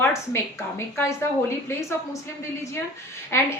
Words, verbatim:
towards Mecca. Mecca is the holy place of Muslim religion, and